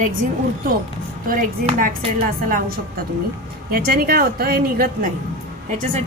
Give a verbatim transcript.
Rexine उरतो तो rexine back साईडला असा लावू शकता तुम्ही. याच्याने काय होतं, हे निघत नाही. ह्याच्यासाठी